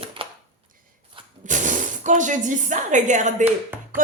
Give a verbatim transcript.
Quand je dis ça, regardez.